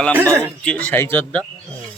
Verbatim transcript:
কালাম বাবু হচ্ছে সাইজদ্দা